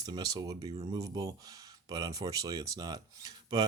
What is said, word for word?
the missile would be removable, but unfortunately it's not. But